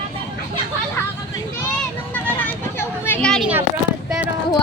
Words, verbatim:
Hindi, nung nakaraan pa siya umuwi galing abroad. Pero